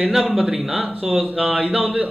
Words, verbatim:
என்ன பண்ண பாத்தீங்கன்னா சோ இதான் வந்து